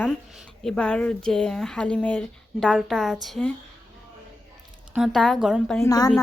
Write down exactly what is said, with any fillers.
এবার যে হালিমের ডালটা আছে তা গরম পানিতে